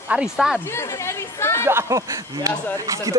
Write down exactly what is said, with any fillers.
Arisan. Arisan. Biasa arisan. Gitu.